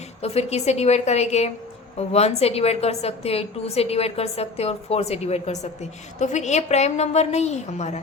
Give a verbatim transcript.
तो फिर किससे डिवाइड करेंगे, वन से डिवाइड कर सकते हैं, टू से डिवाइड कर सकते हैं और फोर से डिवाइड कर सकते हैं। तो फिर ये प्राइम नंबर नहीं है हमारा,